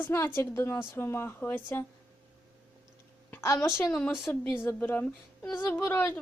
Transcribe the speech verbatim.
Знатік до нас вимахується. А машину ми собі забираємо. Не забирайте